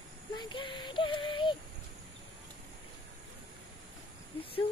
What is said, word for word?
Magaday.